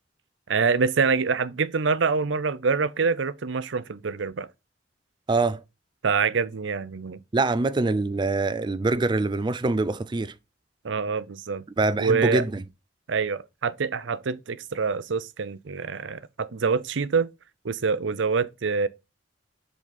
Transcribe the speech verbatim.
آه بس انا ج- حب- جبت النهارده اول مره اجرب كده، جربت المشروم في البرجر بقى، اه. فعجبني يعني. لا عامة ال- البرجر اللي بالمشروم بيبقى خطير. اه اه بالظبط. ب- و بحبه جدا. ايوه، حطيت حطيت اكسترا صوص، كان آه، حط زودت شيطه، وس- وزودت